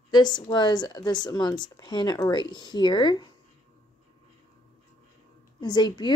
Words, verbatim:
This was this month's pin right here. It's a beautiful